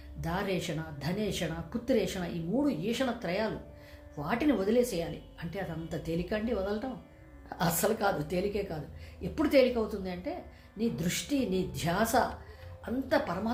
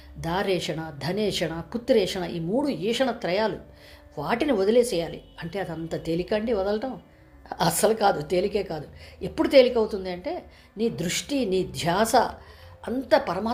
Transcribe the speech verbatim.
దారేషణ, ధనేషణ, కుత్రేషణ, ఈ మూడు ఈషణ త్రయాలు, వాటిని వదిలేసేయాలి. అంటే అదంత తేలికండి వదలటం? అస్సలు కాదు, తేలికే కాదు. ఎప్పుడు తేలికవుతుంది అంటే నీ దృష్టి, నీ ధ్యాస అంత పరమాత్మ